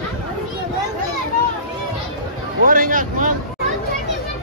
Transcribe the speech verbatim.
What hang on, come on.